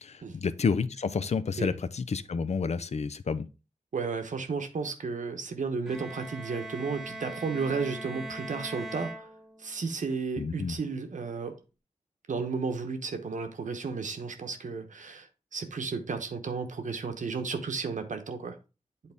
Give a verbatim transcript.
de la théorie sans forcément passer à la Et pratique? Est-ce qu'à un moment, voilà, c'est c'est pas bon? Ouais, ouais, franchement, je pense que c'est bien de le mettre en pratique directement et puis d'apprendre le reste justement plus tard sur le tas, si c'est Mmh. utile, heu, dans le moment voulu, tu sais, pendant la progression, mais sinon je pense que c'est plus, heu, perdre son temps, progression intelligente, surtout si on n'a pas le temps, quoi.